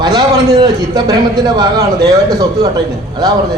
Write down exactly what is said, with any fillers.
അതാ പറഞ്ഞത് ചിത്തഭ്രമത്തിന്റെ ഭാഗമാണ് ദേവന്റെ സ്വത്ത് കട്ടയിന്. അതാ പറഞ്ഞത്.